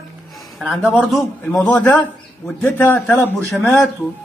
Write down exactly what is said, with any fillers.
كان عندها برضو الموضوع ده واديتها ثلاث برشامات